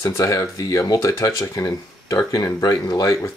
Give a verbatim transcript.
Since I have the uh, multi-touch, I can darken and brighten the light with